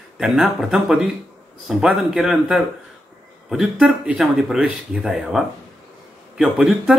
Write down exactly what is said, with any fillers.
त्यांना प्रथम पदवी संपादन केल्यानंतर पदव्युत्तर याच्यामध्ये प्रवेश घेता यावा किंवा पदव्युत्तर